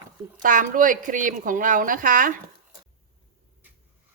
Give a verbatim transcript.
ตามด้วยครีมของเรานะคะ